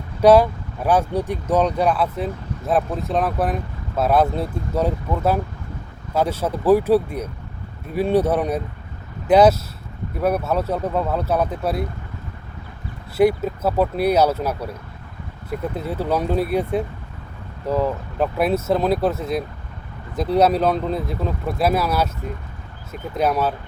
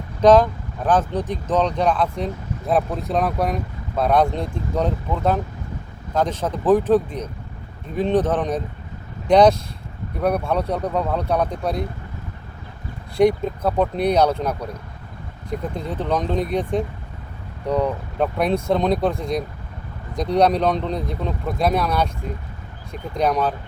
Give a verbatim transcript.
একটা রাজনৈতিক দল যারা আছেন, যারা পরিচালনা করেন বা রাজনৈতিক দলের প্রধান, তাদের সাথে বৈঠক দিয়ে বিভিন্ন ধরনের দেশ কীভাবে ভালো চলবে বা ভালো চালাতে পারি সেই প্রেক্ষাপট নিয়েই আলোচনা করে। সেক্ষেত্রে যেহেতু লন্ডনে গিয়েছে, তো ডক্টর ইউনূস স্যার মনে করেছে যে যেহেতু আমি লন্ডনে যে কোনো প্রোগ্রামে আমি আসছি, সেক্ষেত্রে আমার